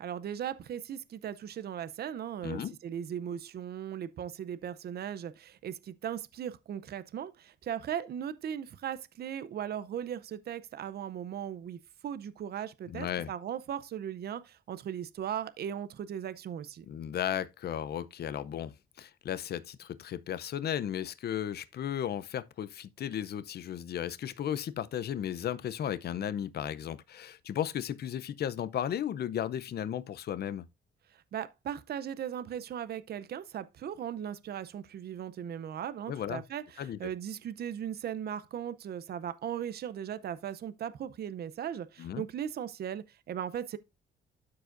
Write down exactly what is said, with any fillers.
Alors déjà, précise ce qui t'a touché dans la scène, hein, heu, si Mmh. c'est les émotions, les pensées des personnages et ce qui t'inspire concrètement. Puis après, noter une phrase clé ou alors relire ce texte avant un moment où il faut du courage peut-être, Ouais. ça renforce le lien entre l'histoire et entre tes actions aussi. D'accord, OK. Alors bon, là, c'est à titre très personnel, mais est-ce que je peux en faire profiter les autres, si j'ose dire? Est-ce que je pourrais aussi partager mes impressions avec un ami, par exemple? Tu penses que c'est plus efficace d'en parler ou de le garder finalement pour soi-même? Bah, partager tes impressions avec quelqu'un, ça peut rendre l'inspiration plus vivante et mémorable, hein, Ouais, tout à voilà, fait. c'est ça l'idée. Heu, discuter d'une scène marquante, heu, ça va enrichir déjà ta façon de t'approprier le message. Mmh. Donc l'essentiel, eh ben, en fait, c'est